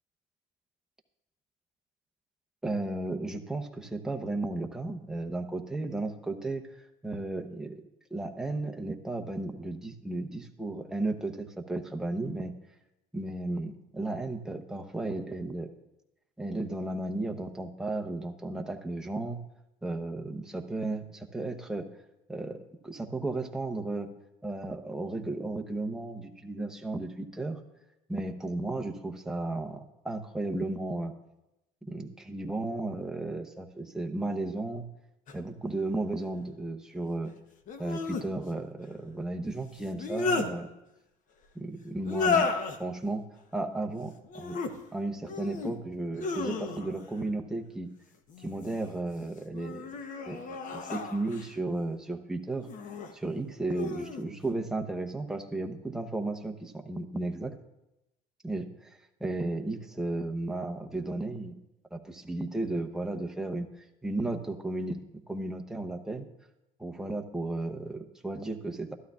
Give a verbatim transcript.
Euh, je pense que c'est pas vraiment le cas euh, d'un côté. D'un autre côté, euh, y- la haine n'est pas bannie. Le, dis- le discours haineux, peut-être, ça peut être banni, mais, mais hum, la haine, pa- parfois, elle, elle, elle est dans la manière dont on parle, dont on attaque les gens. Euh, ça peut, ça peut être, euh, ça peut correspondre euh, au, règle- au règlement d'utilisation de Twitter, mais pour moi, je trouve ça incroyablement euh, clivant, euh, ça fait, c'est malaisant. Il y a beaucoup de mauvaises ondes euh, sur euh, euh, Twitter. Euh, voilà, il y a des gens qui aiment ça. Euh, moi, non, franchement. À- avant, à, à une certaine époque, je, je faisais partie de la communauté qui, qui modère euh, les, les, les fake news sur, euh, sur Twitter, sur X, et je, trou- je trouvais ça intéressant parce qu'il y a beaucoup d'informations qui sont in- inexactes. Et, et X euh, m'avait donné la possibilité de, voilà, de faire une, une note aux communi- communauté, on l'appelle, pour, voilà, pour euh, soit dire que c'est